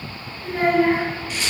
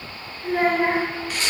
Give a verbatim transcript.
La la.